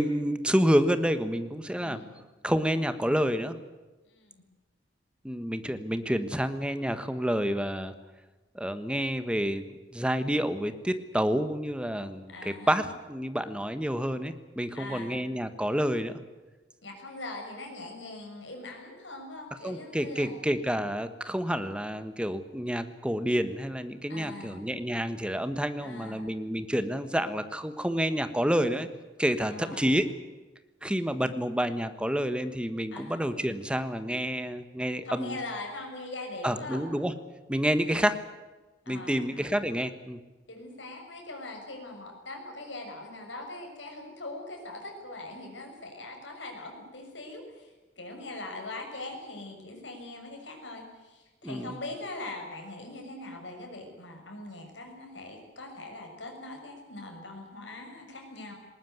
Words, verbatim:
Ừm, xu hướng gần đây của mình cũng sẽ là không nghe nhạc có lời nữa. Ừm, mình chuyển mình chuyển sang nghe nhạc không lời và, ờ, nghe về giai điệu, với tiết tấu cũng như là cái À. bass như bạn nói nhiều hơn ấy. Mình không còn À. nghe nhạc có lời nữa. Nhạc không lời thì nó nhẹ nhàng, êm ấm hơn, phải hông? À, Kiểu, không, giống kể như kể là kể cả không hẳn là, kiểu, nhạc cổ điển hay là những cái nhạc, À. kiểu, nhẹ nhàng chỉ là âm thanh đâu, mà là À. mình mình chuyển sang dạng là không không nghe nhạc có lời nữa ấy. Kể cả thậm À. chí ấy, khi mà bật một bài nhạc có lời lên thì mình cũng bắt À. đầu chuyển sang là nghe nghe Không âm nghe lời, phải hông? Nghe giai điệu, ờ, phải hông? đúng, đúng rồi, mình nghe những cái khác, mình tìm những À. cái khác để nghe, ừm. Chính xác, nói chung là khi mà một đến một cái giai đoạn nào đó, cái cái hứng thú, cái sở thích của bạn thì nó sẽ có thay đổi một tí xíu, kiểu, nghe lời quá chán thì chuyển sang nghe mấy cái khác thôi. Thì không Ừm. biết á là bạn nghĩ như thế nào về cái việc mà âm nhạc á, nó thể có thể là kết nối các nền văn hóa khác nhau?